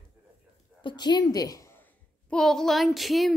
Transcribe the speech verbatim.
Bu kimdir? Bu oğlan kim?